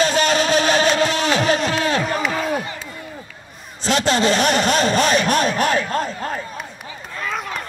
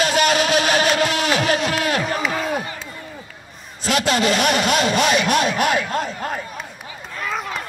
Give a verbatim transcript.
सात आगे हाय हाय हाय हाय हाय हाय